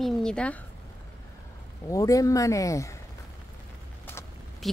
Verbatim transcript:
입니다. 오랜만에